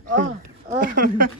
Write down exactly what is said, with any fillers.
Oh, oh.